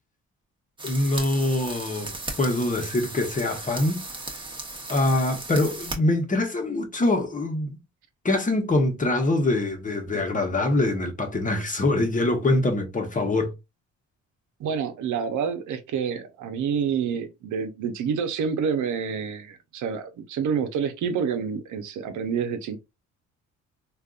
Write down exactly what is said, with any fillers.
No puedo decir que sea fan, ah, pero me interesa mucho uh, qué has encontrado de, de- de agradable en el patinaje sobre hielo. Cuéntame, por favor. Bueno, la verdad es que a mí de, de chiquito siempre me, o sea, siempre me gustó el esquí porque en- en- aprendí desde chiquito